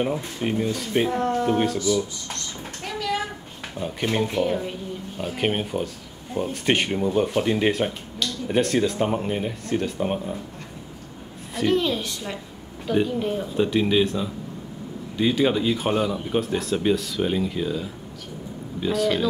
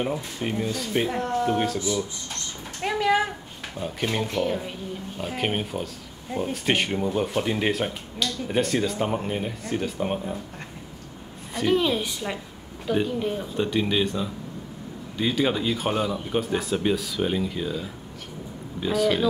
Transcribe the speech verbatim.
You know, female spayed uh, two weeks ago. Meow meow. Uh, came in for uh, came in for for stitch removal. fourteen days, right? I just see the stomach there. Eh? See the stomach. Uh. See, I think it's like thirteen days. Also. thirteen days, huh? Do you take out the e-collar or not? Because there's a bit of swelling here. A bit of swelling.